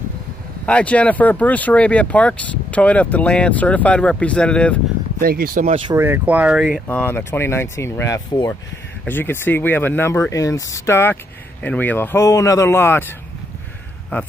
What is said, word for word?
Hi Jennifer, Bruce Arabia Parks, Toyota of the Land, certified representative. Thank you so much for your inquiry on the twenty nineteen RAV four. As you can see, we have a number in stock, and we have a whole nother lot of